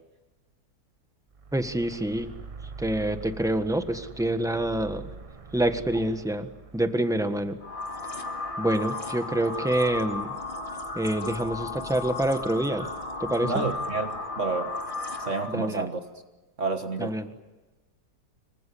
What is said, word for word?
Pues sí, sí, te, te creo, ¿no? Pues tú tienes la, la experiencia de primera mano. Bueno, yo creo que mm, eh, dejamos esta charla para otro día, ¿te parece? Dale, genial. Bueno, estaríamos Dale, conversando entonces. Abrazo, Nico. dale.